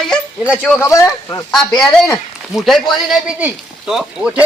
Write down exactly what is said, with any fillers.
એટલે ચેવો ખબર હે આ ભેરે ને મુઠાઈ પાણી નહીં પીતી તો ઓઠે